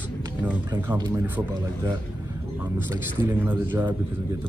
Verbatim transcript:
You know, playing complimentary football like that, um, it's like stealing another job because I get to